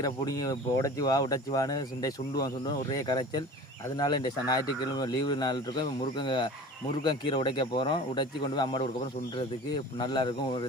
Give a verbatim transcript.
பிடிங்கி இப்போ உடச்சி வா உடச்சி வான்னு சுண்டை சுண்டுவான் சுண்டுவான் ஒரே கரைச்சல். அதனால இந்த ஞாயிற்றுக்கிழமை லீவு நாள் இருக்கும். முருக்கங்க முருக்கன் கீரை உடைக்க போகிறோம். உடைச்சி கொண்டு போய் அம்மாவோட அதுக்கப்புறம் சுண்டுறதுக்கு நல்லா இருக்கும். ஒரு